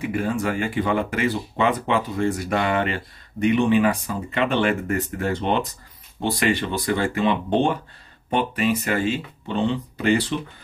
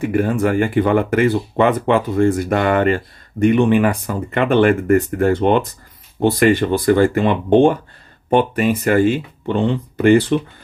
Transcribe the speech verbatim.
grandes, aí equivale a três ou quase quatro vezes da área de iluminação de cada L E D desse de dez watts, ou seja, você vai ter uma boa potência aí por um preço